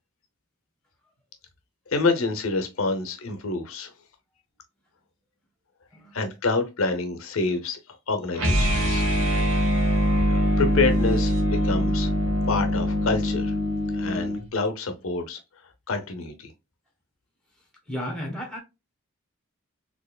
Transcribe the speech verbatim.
Emergency response improves, and cloud planning saves organizations. Preparedness becomes part of culture, and cloud supports continuity. Yeah, and I,